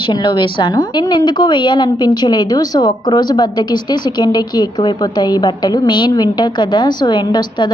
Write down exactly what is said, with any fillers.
మిషన్లో వేసాను. నిన్న ఎందుకో వేయాలనిపించలేదు. సో ఒక్కరోజు బద్దకిస్తే సెకండ్ డేకి ఎక్కువైపోతాయి బట్టలు. మెయిన్ వింటర్ కదా, సో ఎండ్ వస్తుందో